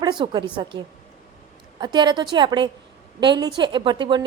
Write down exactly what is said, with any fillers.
આપણે શું કરી શકીએ? અત્યારે તો છે આપણે ડેઇલી છે એ ભરતી બોર્ડની